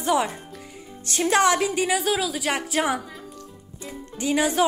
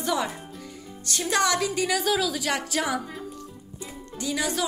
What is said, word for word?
Zor. Şimdi abin dinozor olacak Can. Dinozor.